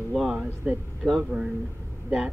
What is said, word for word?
laws that govern that